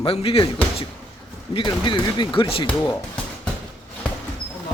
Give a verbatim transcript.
막 움직여야지. 그렇지. 움직여, 움직여. 윌빙 그렇지. 좋아.